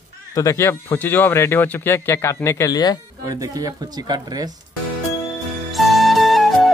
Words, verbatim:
तो देखिए फुच्ची जो अब रेडी हो चुकी है केक काटने के लिए। और देखिए फुच्ची का ड्रेस।